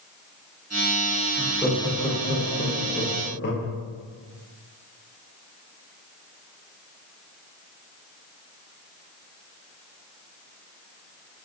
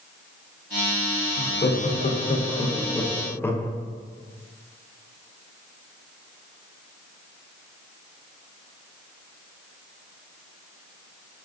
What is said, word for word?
(no speech)